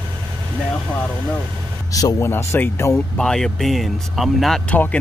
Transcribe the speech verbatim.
Now I don't know. So when I say don't buy a Benz, I'm not talking